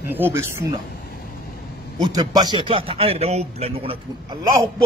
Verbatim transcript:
Mogo be suna. O te basi ekla ta ayre dama o bla nyoko na tu. Allahu